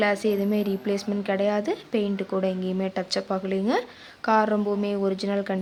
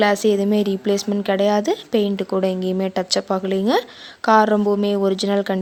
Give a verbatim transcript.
Class எதுவுமே replacement கிடையாது. Paint கூட எங்கேயுமே டச்சப் ஆகலைங்க. கார் ரொம்பவுமே ஒரிஜினல் கண்டிஷன்